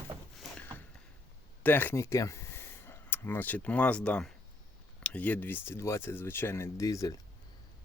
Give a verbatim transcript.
техніки. Значить, Mazda Е двісті двадцять, звичайний дизель.